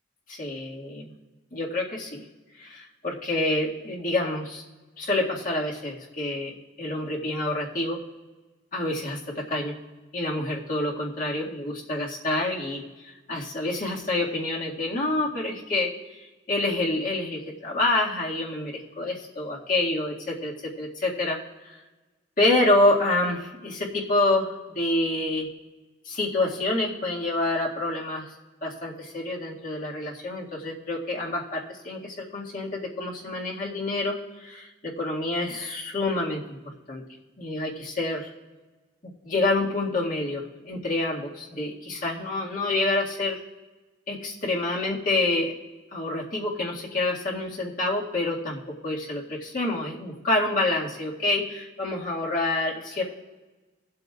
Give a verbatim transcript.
Sí, yo creo que sí, porque, eh, digamos, suele pasar a veces que el hombre es bien ahorrativo, a veces hasta tacaño, y la mujer todo lo contrario, le gusta gastar y hasta a veces hasta hay opiniones de: "No, pero es que él es el él es el que trabaja y yo me merezco esto o aquello", etcétera, etcétera, etcétera. Pero, am, ese tipo de situaciones pueden llevar a problemas bastante serios dentro de la relación. Entonces, creo que ambas partes tienen que ser conscientes de cómo se maneja el dinero. La economía es sumamente importante y hay que ser llegar a un punto medio entre ambos, de quizás no no llegar a ser extremadamente ahorrativo, que no se quiera gastar ni un centavo, pero tampoco irse al otro extremo, es buscar un balance, ¿okey? Vamos a ahorrar cier